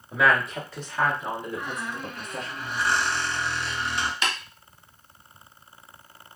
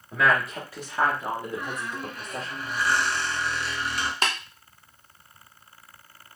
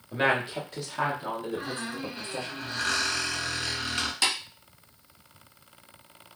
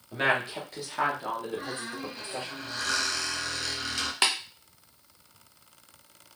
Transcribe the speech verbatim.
The man kept his hand on the deposit of the possession.